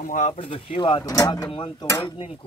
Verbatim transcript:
આપણે તો સેવા તો માગે મન તો હોય જ નહીં.